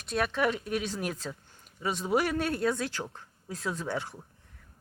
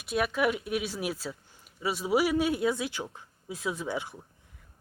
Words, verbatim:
Яка різниця? Роздвоєний язичок ось зверху.